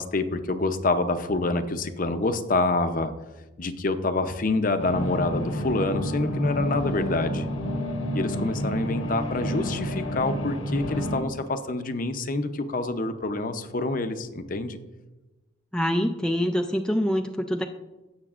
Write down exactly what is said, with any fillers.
afastei porque eu gostava da fulana que o ciclano gostava, de que eu estava afim da, da namorada do fulano, sendo que não era nada verdade. E eles começaram a inventar para justificar o porquê que eles estavam se afastando de mim, sendo que o causador do problema foram eles, entende? Ah, entendo. Eu sinto muito por toda